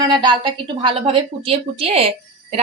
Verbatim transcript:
আমরা ডালটাকে একটু ভালোভাবে ফুটিয়ে ফুটিয়ে